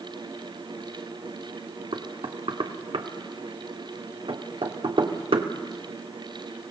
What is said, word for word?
(no speech)